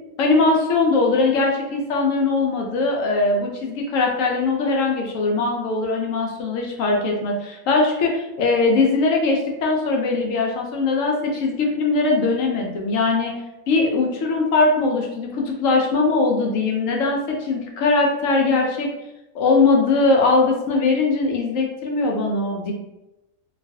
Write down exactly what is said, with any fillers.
Animasyon da olur. Hani gerçek insanların olmadığı, e, bu çizgi karakterlerin olduğu herhangi bir şey olur. Manga olur, animasyon olur, hiç fark etmez. Ben çünkü e, dizilere geçtikten sonra belli bir yaştan sonra nedense çizgi filmlere dönemedim. Yani bir uçurum fark mı oluştu, bir kutuplaşma mı oldu diyeyim. Nedense çizgi karakter gerçek olmadığı algısını verince izlettirmiyor bana o